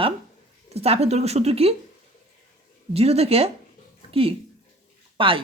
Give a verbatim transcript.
চাপের দৈর্ঘ্য সূত্র কি জিরো থেকে কি পাই